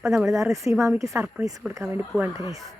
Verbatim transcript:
അപ്പോൾ നമ്മളിതാ റസീമാമിക്ക് സർപ്രൈസ് കൊടുക്കാൻ വേണ്ടി പോകാനുണ്ട് ഗൈസ്.